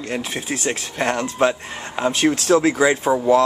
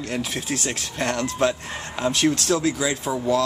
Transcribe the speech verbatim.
and fifty-six pounds, but um, she would still be great for a walk.